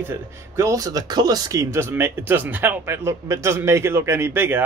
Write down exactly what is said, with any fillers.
But also the colour scheme doesn't make it doesn't help it look, but doesn't make it look any bigger.